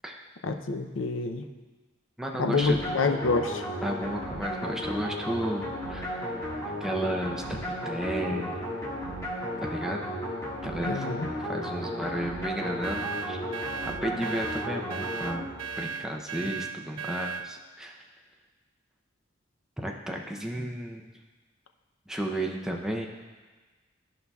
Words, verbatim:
Assim, que Mano, eu gosto. alguma que mais goste. Alguma que eu mais gosto? Eu gosto aquelas tapité, tá ligado? Aquelas Uhum. que faz uns barulhos bem agradáveis. A peito de véia também é bom pra brincar às vezes e tudo mais. Traque-traquezinho, chuveiro também.